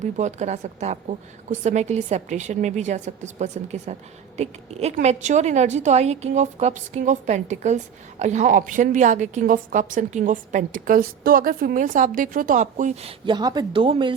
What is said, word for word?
भी बहुत करा सकता है आपको, कुछ समय के लिए सेपरेशन में भी जा सकते इस पर्सन के साथ। ठीक, एक मैच्योर एनर्जी तो आई है, king of cups, king of pentacles, और यहाँ ऑप्शन भी आ गए king of cups and king of pentacles. तो अगर फीमेल्स आप देख रहे हो तो आपको यहाँ पे दो मेल